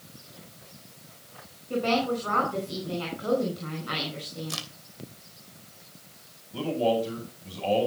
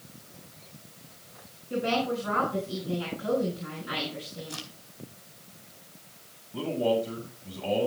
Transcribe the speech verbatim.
Your bank was robbed this evening at closing time, I understand. Little Walter was all